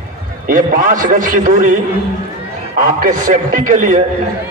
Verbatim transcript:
ये पांच गज की दूरी आपके सेफ्टी के लिए